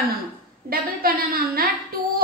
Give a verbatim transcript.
பண்ணனும். டபுள் பண்ணனும்னா two